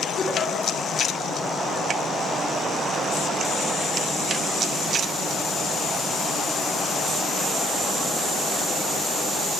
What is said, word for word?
(no speech)